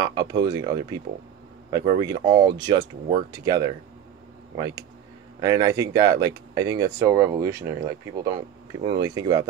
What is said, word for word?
not opposing other people, like where we can all just work together, like, and I think that like I think that's so revolutionary. Like people don't people don't really think about that.